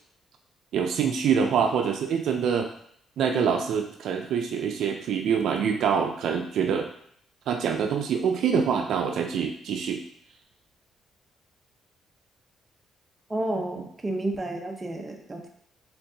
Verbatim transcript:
有兴趣的话，或者是诶真的那个老师可能会写一些 preview 嘛，预告，可能觉得他讲的东西 OK 的话，那我再继继续。哦，可以明白了解了解。